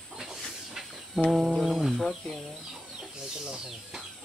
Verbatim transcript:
Oh.